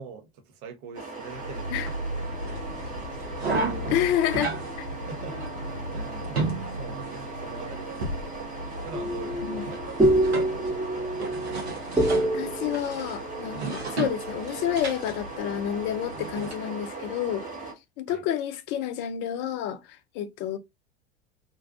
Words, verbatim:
もうちょっと最高です。それだけで。私はそうですね、面白い映画だったら何でもって感じなんですけど、特に好きなジャンルは、えっと、